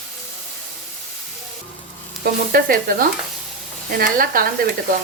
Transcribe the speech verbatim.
இப்போ முட்டை சேர்த்ததும் இது நல்லா கலந்து விட்டுக்கோங்க.